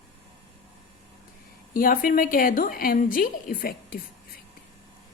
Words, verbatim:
या फिर मैं कह दूं एम जी इफेक्टिव।